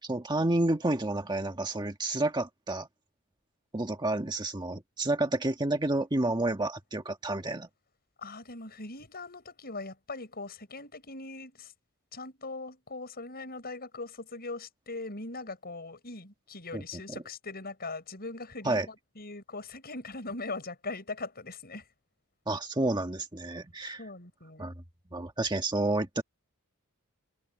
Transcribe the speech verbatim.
そのターニングポイントの中でなんかそういう辛かったこととかあるんです。その辛かった経験だけど今思えばあってよかったみたいな。ああ、でもフリーターの時はやっぱりこう世間的にすちゃんとこうそれなりの大学を卒業してみんながこういい企業に就ほうほうほ職してる中、自分がフう。はい。リーターっていうこう世間からの目は若干痛かったですね。あ、そうなんですね。そうですね。あ、まあまあ確かにそういった